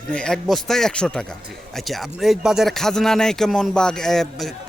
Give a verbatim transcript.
এক বস্তায় একশো টাকা। আচ্ছা, এই বাজারে খাজনা নেই কেমন বা